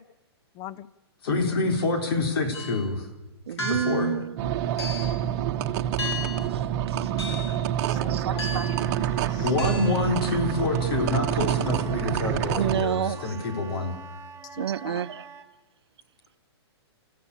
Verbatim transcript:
Laundry. Three three four two six two. Mm-hmm. The four. One one two four two. Not close enough for me to try to go. No. I'm just gonna keep a one. Mm-mm.